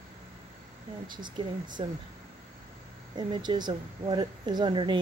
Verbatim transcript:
And she's getting some images of what is underneath.